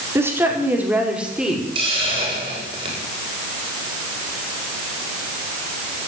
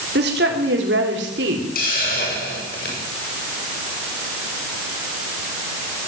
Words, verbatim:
This struck me as rather steep.